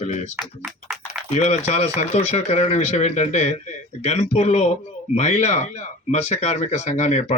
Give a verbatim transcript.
తెలియజేసుకుంటున్నాం. ఇవాళ చాలా సంతోషకరమైన విషయం ఏంటంటే గన్పూర్లో మహిళా మత్స్య కార్మిక సంఘాన్ని ఏర్పాటు